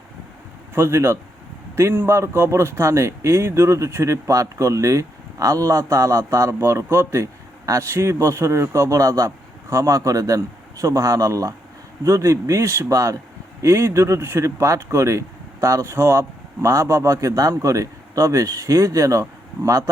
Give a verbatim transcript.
ফজিলত, তিনবার কবরস্থানে এই দুরূদ শরীফ পাঠ করলে আল্লাহ তাআলা তার বরকতে আশি বছরের কবর আযাব ক্ষমা করে দেন। সুবহানাল্লাহ। যদি বিশ বার এই দুরূদ শরীফ পাঠ করে তার সওয়াব মা বাবাকে দান করে, তবে সে যেন মাতা